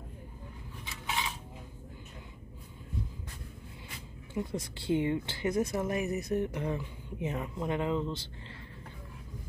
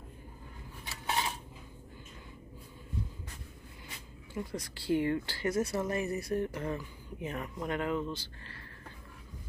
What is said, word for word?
This is cute. Is this a lazy suit? Uh, yeah, one of those.